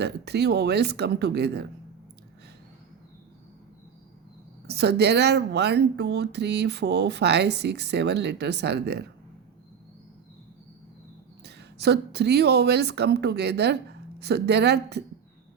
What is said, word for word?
the three vowels come together. So there are one, two, three, four, five, six, seven letters are there. So three vowels come together. So there are th